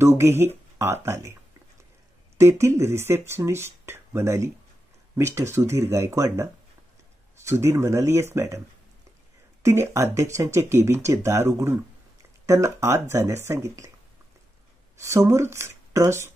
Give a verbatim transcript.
दोघेही आत आले. तेथील रिसेप्शनिस्ट म्हणाली, मिस्टर सुधीर गायकवाड ना? सुधीर म्हणाले, येस मॅडम. तिने अध्यक्षांच्या केबिनचे दार उघडून त्यांना आत जाण्यास सांगितले. समोरच ट्रस्ट